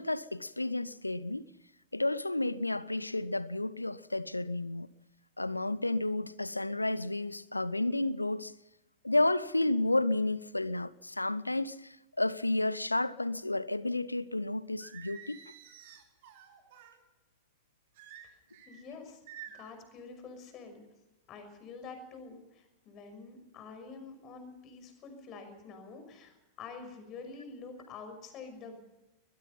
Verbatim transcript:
Thus, experience scared me. It also made me appreciate the beauty of the journey more. Uh, mountain routes, uh, sunrise views, uh, winding roads, they all feel more meaningful now. Sometimes a fear sharpens your ability to notice beauty. Yes, that's beautiful said. I feel that too. When I am on peaceful flight now, I really look outside the